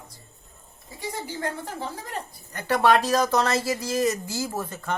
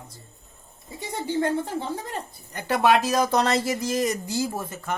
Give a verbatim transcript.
একটা বাটি দাও তনাইকে দিয়ে দিই বসে খা।